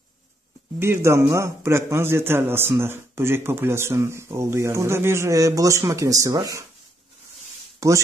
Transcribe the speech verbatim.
Bir damla bırakmanız yeterli aslında böcek popülasyonunun olduğu yerlerde. Burada bir e, bulaşık makinesi var. Bulaşık